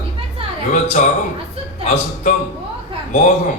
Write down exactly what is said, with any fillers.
விபச்சாரம், அசுத்தம், மோகம்,